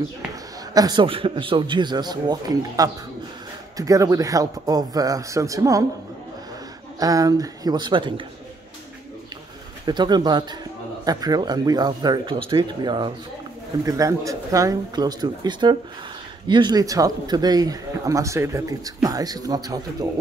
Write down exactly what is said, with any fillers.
Uh, so, so Jesus walking up together with the help of uh, Saint Simon, and he was sweating. We're talking about April, and we are very close to it. We are in the Lent time, close to Easter. Usually it's hot. Today I must say that it's nice, it's not hot at all.